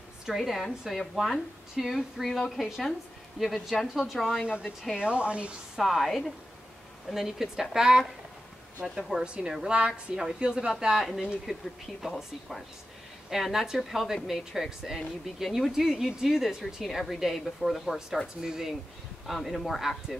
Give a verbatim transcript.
straight in. So you have one, two, three locations. You have a gentle drawing of the tail on each side, and then you could step back, let the horse, you know, relax, see how he feels about that, and then you could repeat the whole sequence. And that's your pelvic matrix, and you begin, you would do, you do this routine every day before the horse starts moving um, in a more active